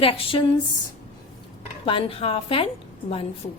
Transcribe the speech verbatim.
fractions one half and one fourth.